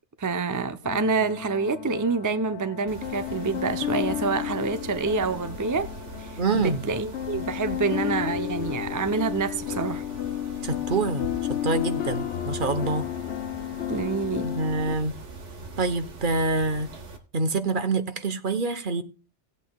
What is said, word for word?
ف... فانا الحلويات تلاقيني دايما بندمج فيها في البيت بقى شويه، سواء حلويات شرقيه او غربيه. امم. بتلاقيني بحب ان انا يعني اعملها بنفسي بصراحه. شطورة شطورة جدا، ما شاء الله. جميل. آه طيب، آه يعني سيبنا بقى من الأكل شوية، خلينا